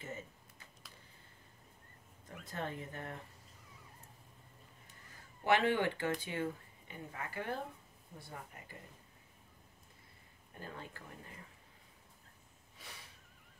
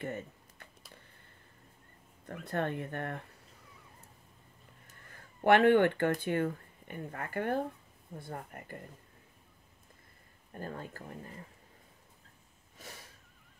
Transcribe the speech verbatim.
good. I'll tell you, the one we would go to in Vacaville was not that good. I didn't like going there.